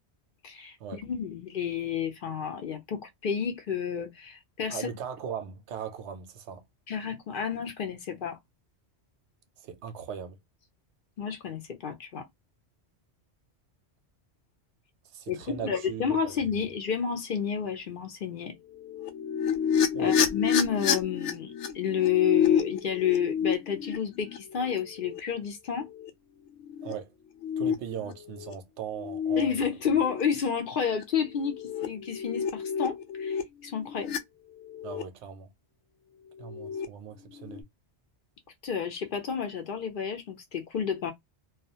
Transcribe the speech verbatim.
Ouais. Oui, les enfin, il y a beaucoup de pays que Ah, personne le Karakoram, Karakoram, c'est ça. Caraco ah non, je connaissais pas. C'est incroyable. Moi, je connaissais pas, tu vois? C'est très Écoute, heu, je vais me nature. euh, renseigner je vais me renseigner, ouais, je vais me renseigner. Heu, Ouais. même, hem, le il y a le bah, tu as dit l'Ouzbékistan, il y a aussi le Kurdistan. Ouais. Tous les pays en, qui finissent en temps, en... Exactement, eux, ils sont incroyables. Tous les pays qui se qui se finissent par stan, ils sont incroyables. Ah ouais, clairement. Clairement, ils sont vraiment exceptionnels. Écoute, heu, je sais pas toi, moi j'adore les voyages, donc c'était cool de parler